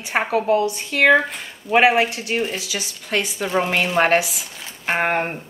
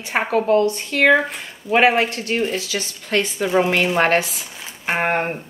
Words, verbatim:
taco bowls here. What I like to do is just place the romaine lettuce um,